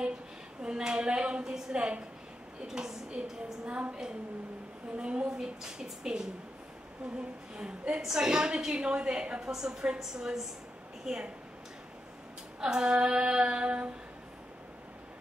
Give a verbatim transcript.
When I lie on this leg, it was it has numb, and when I move it, it's pain. Mm-hmm. Yeah. So how did you know that Apostle Prince was here? Uh,